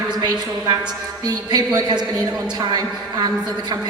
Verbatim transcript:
has made sure that the paperwork has been in on time and that the campaign